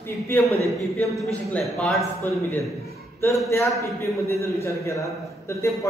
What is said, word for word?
ppm मध्ये, ppm तुम्ही शिकलाय parts पर million, तर त्या पीपीएम मध्ये जर विचार केला तर ते